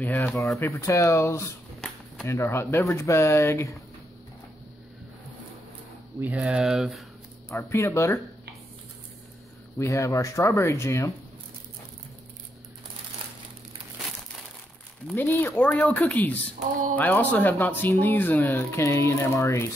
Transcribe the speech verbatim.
We have our paper towels and our hot beverage bag. We have our peanut butter. We have our strawberry jam. Mini Oreo cookies. Oh. I also have not seen these in a Canadian M R Es.